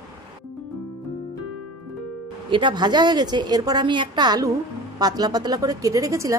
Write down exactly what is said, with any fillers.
এটা ভাজা হয়ে গেছে। এরপর আমি একটা আলু পাতলা পাতলা করে কেটে রেখেছিলাম